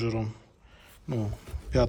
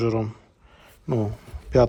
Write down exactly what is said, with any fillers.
жиром. Ну,